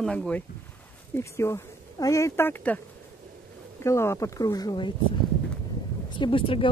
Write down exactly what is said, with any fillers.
ногой. И все. А я и так-то голова подкруживается. Если быстро